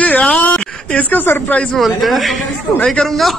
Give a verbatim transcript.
यार इसको सरप्राइज बोलते हैं। नहीं करूंगा।